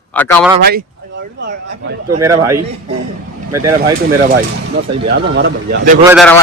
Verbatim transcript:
कामरा भाई तो मेरा भाई, मैं तेरा भाई, तू मेरा भाई, बस सही यार हमारा भैया। देखो इधर